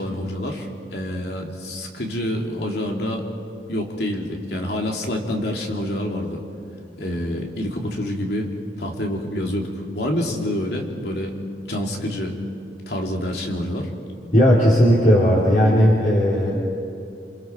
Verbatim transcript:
hocalar. Ee, sıkıcı hocalar da yok değildi. Yani hala slayttan ders işleyen hocalar vardı. Ee, ilkokul çocuğu gibi tahtaya bakıp yazıyorduk. Var mı sizde böyle böyle can sıkıcı tarzda ders işleyen hocalar? Ya kesinlikle vardı. Yani e,